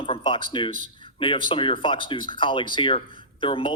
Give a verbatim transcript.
from Fox News. Now you have some of your Fox News colleagues here. There were multiple